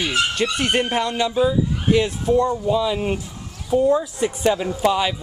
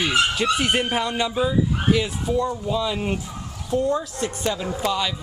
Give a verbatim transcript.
Gypsy's impound number is four one four, six seven five